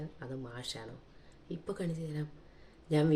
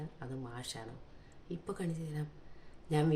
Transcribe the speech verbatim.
അത് മാഷാണോ? ഇപ്പോൾ കാണിച്ചു തരാം. ഞാൻ